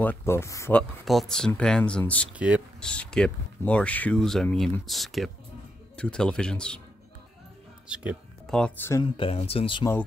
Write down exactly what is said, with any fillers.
What the fuck? Pots and pans and skip. Skip. More shoes, I mean. Skip. Two televisions. Skip. Pots and pans and smoke.